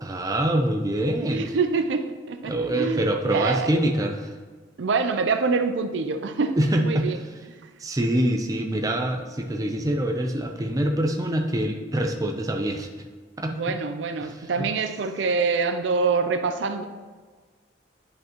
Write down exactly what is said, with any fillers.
Ah, muy bien. Eh, Pero pruebas Eh, químicas. bueno, me voy a poner un puntillo. Muy bien. Sí, sí, mira, si te soy sincero, eres la primera persona que responde a bien. Bueno, bueno, también es porque ando repasando